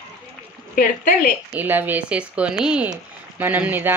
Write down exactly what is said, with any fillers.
పెడతలే ఇలా వేసేసుకొని మనం నిదానంగా